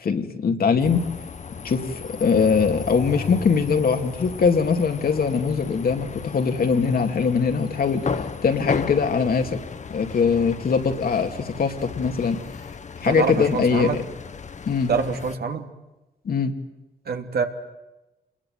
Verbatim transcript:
في التعليم تشوف آه، او مش ممكن مش دولة واحدة، تشوف كذا مثلا كذا نموذج قدامك وتاخد الحلو من هنا على الحلو من هنا وتحاول تعمل حاجة كده على مقاسك، آه، ت- تظبط ع- في ثقافتك مثلا، حاجة تعرف يا كده باشمهندس اي. محمد، مم. تعرف يا باشمهندس محمد، مم. انت